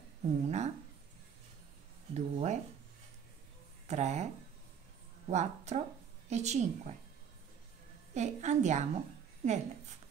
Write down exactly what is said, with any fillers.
una, due, tre, quattro e cinque e andiamo nel